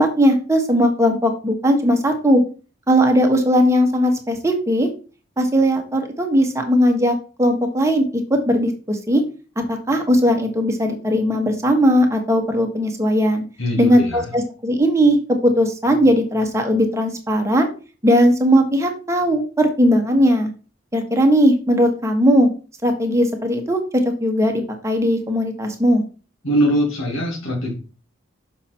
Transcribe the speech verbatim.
dampaknya ke semua kelompok, bukan cuma satu. Kalau ada usulan yang sangat spesifik, fasilitator itu bisa mengajak kelompok lain ikut berdiskusi apakah usulan itu bisa diterima bersama atau perlu penyesuaian. Gitu Dengan ya. proses seperti ini, keputusan jadi terasa lebih transparan dan semua pihak tahu pertimbangannya. Kira-kira nih, menurut kamu, strategi seperti itu cocok juga dipakai di komunitasmu? Menurut saya strategi